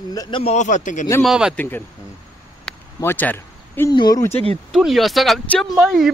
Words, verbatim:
Nemo overthinking. Nemo overthinking. Mochar. Inyoru che kitulyoso kab chemai